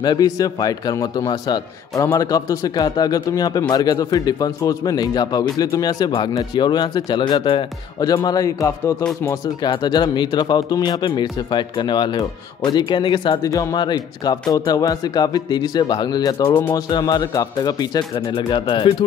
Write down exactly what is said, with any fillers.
मैं भी इससे फाइट करूंगा तुम्हारे साथ। और हमारा काफ्तो से कहता है अगर तुम यहाँ पे मर गए तो फिर डिफेंस फोर्स में नहीं जा पाओगे, इसलिए तुम यहाँ से भागना चाहिए। और वो यहाँ से चला जाता है। और जब हमारा ये काफ्तो होता है उस मॉन्स्टर से कहता है जरा मेरी तरफ आओ, तुम यहाँ पे मेरे से फाइट करने वाले हो। और ये कहने के साथ ही जो हमारा काफ्तो होता है वो यहाँ से काफी तेजी से भागने लग जाता है और वो मॉन्स्टर हमारे काफ्तो का पीछा करने लग जाता है।